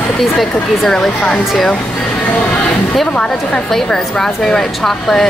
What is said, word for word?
But these big cookies are really fun too. They have a lot of different flavors. Raspberry white chocolate,